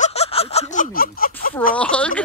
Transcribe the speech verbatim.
You're kidding me. Frog?